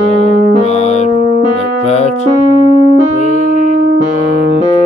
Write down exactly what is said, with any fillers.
five, like that.